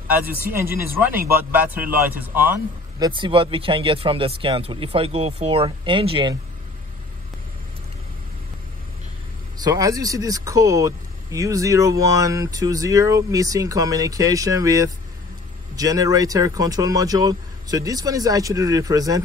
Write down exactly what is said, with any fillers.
As you see, engine is running, but battery light is on. Let's see what we can get from the scan tool. If I go for engine, so as you see this code U zero one two zero, missing communication with generator control module. So this one is actually representing